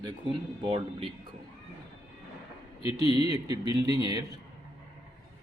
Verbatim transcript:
দেখুন বট বৃক্ষ, এটি একটি বিল্ডিংয়ের